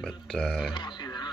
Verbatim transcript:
but uh,